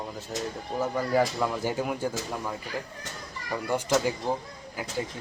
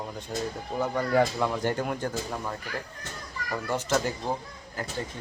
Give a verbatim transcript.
আমাদের সাথে পোলা পান নিয়ে আসলাম, আমার যাইতে মন চাইতেছিলাম মার্কেটে, কারণ দশটা দেখবো একটা